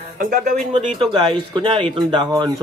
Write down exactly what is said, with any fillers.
Ang gagawin mo dito guys, kunyari itong dahon.